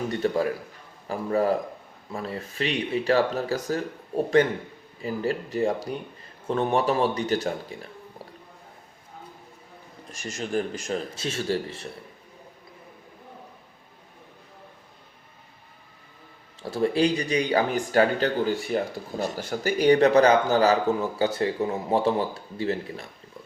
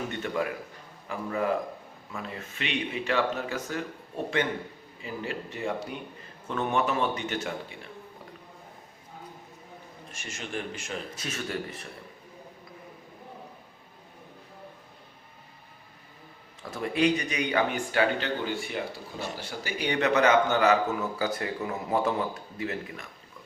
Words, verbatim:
দিতে পারেন। আমরা মানে ফ্রি, এটা আপনার কাছে ওপেন এন্ডেড, যে আপনি কোনো মতামত দিতে চান কিনা শিশুদের বিষয়ে। শিশুদের বিষয়ে অথবা এই যে যে আমি স্টাডিটা করেছি এতক্ষণ আপনার সাথে, এই ব্যাপারে আপনার আর কোনো কাছে কোনো মতামত দিবেন কিনা?